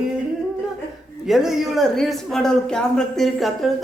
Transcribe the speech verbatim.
ಎಲ್ಲ ಇವಳ ರೀಲ್ಸ್ ಮಾಡಲು ಕ್ಯಾಮ್ರಾ ತಿರುಗಿ